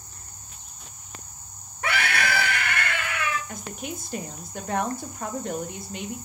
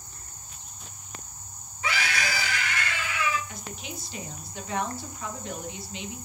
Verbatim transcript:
As the case stands, the balance of probabilities may be